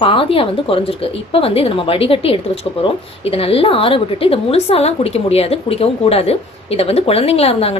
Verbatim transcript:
பாதியா வந்து குறைஞ்சிருக்கு. இப்போ வந்து இதை நம்ம வடிகட்டி எடுத்து வச்சுக்க போறோம். இதை நல்லா ஆற விட்டுட்டு இதை முழுசாலாம் குடிக்க முடியாது, குடிக்கவும் கூடாது. இதை வந்து குழந்தைங்களா இருந்தாங்க